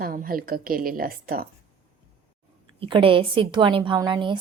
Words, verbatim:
काम हलकं केलेलं असतं. इकडे सिद्धू आणि भावनाने